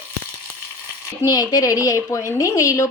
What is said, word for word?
చట్నీ అయితే రెడీ అయిపోయింది. ఇంకా ఈలో